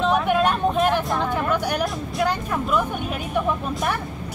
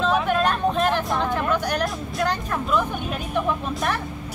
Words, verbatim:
No, pero las mujeres son las chambrosas. Él es un gran chambroso, ligerito fue a contar.